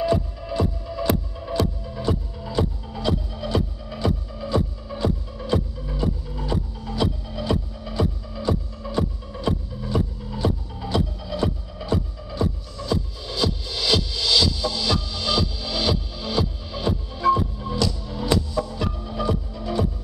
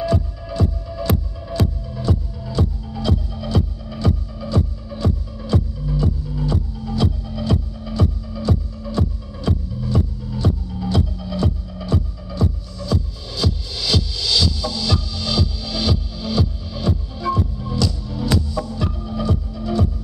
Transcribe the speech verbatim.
(no speech)